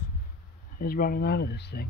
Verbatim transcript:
is running out of this thing.